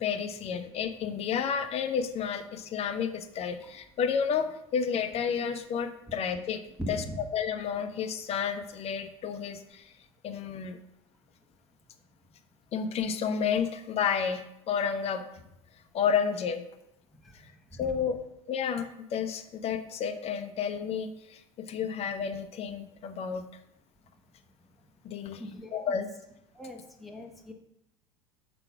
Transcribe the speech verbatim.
Parisian in India and Ismail Islamic style. But you know, his later years were tragic. The struggle among his sons led to his im- imprisonment by Aurangzeb. Aurangzeb. So yeah, this that's it. And tell me if you have anything about the Mughals. Yes, yes, yes.